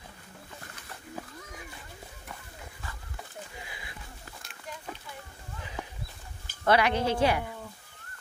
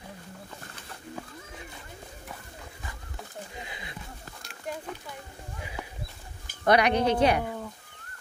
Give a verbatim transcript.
और आगे है क्या?